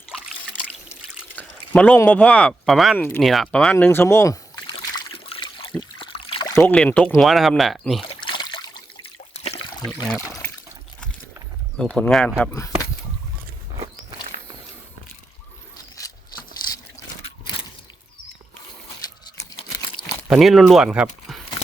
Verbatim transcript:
มาลงบ่พ่อประมาณนี่ล่ะประมาณหนึ่งชั่วโมงตกเหรียญตกหัวนะครับน่ะนี่นี่นะครับดูผลงานครับปลานิ่นล้วนๆครับ